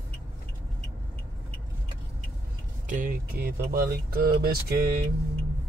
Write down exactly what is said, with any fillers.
Oke, kita balik ke base camp.